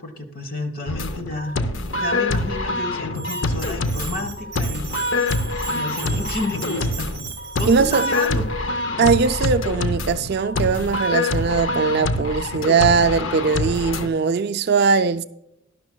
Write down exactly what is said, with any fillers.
porque pues eventualmente ya, ya me imagino yo siendo profesora de informática y, y haciendo lo que me gusta. ¿Vos no estás llevando? Ah, yo estudio comunicación, que va más relacionado con la publicidad, el periodismo, audiovisual, el